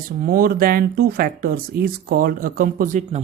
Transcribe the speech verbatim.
more than two factors is called a composite number.